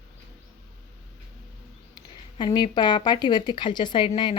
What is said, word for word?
आणि मी पा पाठीवरती खालच्या साईडनं आहे ना